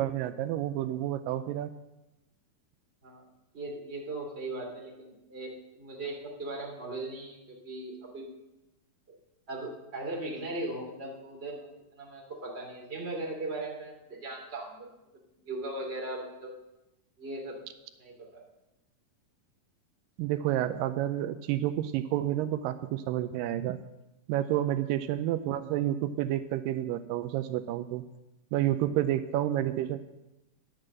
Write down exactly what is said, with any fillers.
में आता है ना, वो बोलो, वो बताओ फिर आप। हाँ, ये ये तो सही बात है, लेकिन ये, मुझे इन सब के बारे में नॉलेज नहीं है, क्योंकि अभी अब एज ए बिगिनर ही हूँ, मतलब उधर इतना मेरे को पता नहीं है। जिम वगैरह के बारे में मैं जानता हूँ, but मतलब योगा वगैरह, मतलब ये सब नहीं पता। देखो यार, अगर चीज़ों को सीखोगे ना तो काफ़ी कुछ समझ में आएगा। मैं तो मेडिटेशन ना थोड़ा सा यूट्यूब पे देख करके भी करता हूँ, सच बताऊँ तो। मैं यूट्यूब पे देखता हूँ मेडिटेशन।